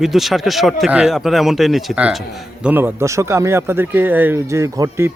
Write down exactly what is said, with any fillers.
বিদ্যুৎ সার্কের শর্ট থেকে আপনারা এমনটাই নিশ্চিত করছেন। ধন্যবাদ দর্শক, আমি আপনাদেরকে যে ঘরটি